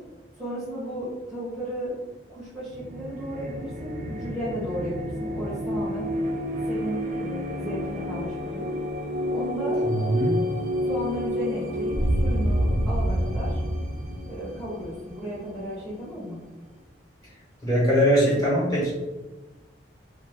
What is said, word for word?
Sonrasında bu tavukları kuşbaşı şeklinde de doğrayabilirsin, jülyen de doğrayabilirsin. Orası tamamen senin e, zevkine kalmış bir durum. Onu da soğanların üzerine ekleyip suyunu alana kadar e, kavuruyorsun. Buraya kadar her şey tamam mı? Buraya kadar her şey tamam. Peki